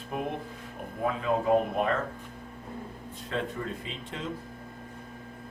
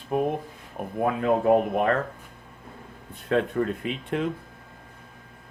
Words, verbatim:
spool of one mil gold wire. It's fed through the feed tube.